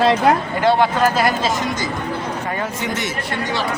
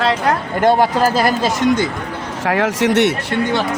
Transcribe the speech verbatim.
এটা এটাও বাচ্চারা দেখেন যে সিন্ধি শাহিওয়াল সিন্ধি সিন্ধি বাচ্চা